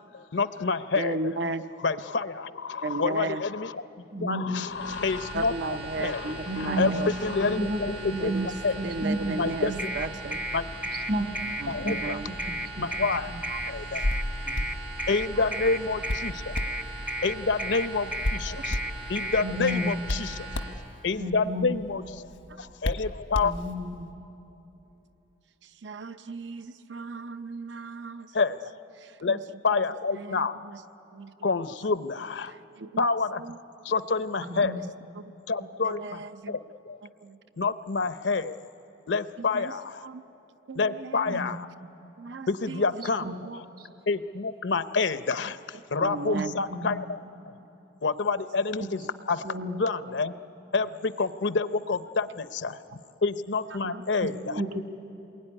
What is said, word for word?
not my head. Amen. By fire. Amen. Whatever the enemy is not my head. Everything the enemy is my destiny, my my wife. In the name of Jesus. In the name of Jesus. In the name of Jesus. In the name of Jesus. Any power. Shout Jesus from the mountains. Yes. Let's fire right now. Consume that power that's structuring my head. Capturing my head. Not my head. Let fire. Let fire. Visit the account. It's not my head. Whatever the enemy is has done, eh? Every concluded work of darkness, it's not my head.